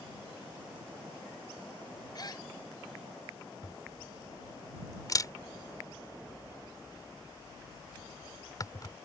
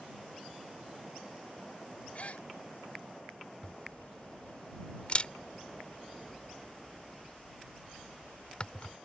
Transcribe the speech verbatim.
(no speech)